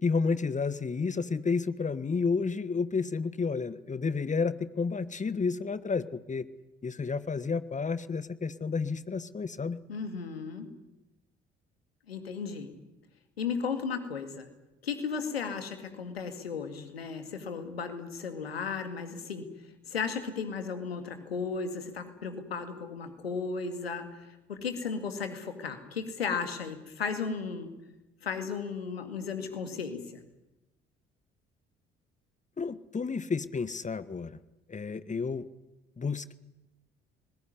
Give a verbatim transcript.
que romantizasse isso, eu citei isso para mim e hoje eu percebo que, olha, eu deveria era ter combatido isso lá atrás, porque isso já fazia parte dessa questão das distrações, sabe? Uhum. Entendi. E me conta uma coisa, o que que você acha que acontece hoje, né? Você falou do barulho do celular, mas assim, você acha que tem mais alguma outra coisa? Você está preocupado com alguma coisa? Por que que você não consegue focar? O que que você acha aí? Faz um, faz um, um exame de consciência. Pronto, tu me fez pensar agora. É, eu busquei